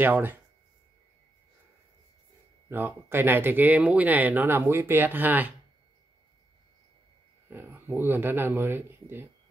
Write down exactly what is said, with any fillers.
treo này. Đó, cây này thì cái mũi này nó là mũi pê ét hai. Mũi gần rất là mới đấy.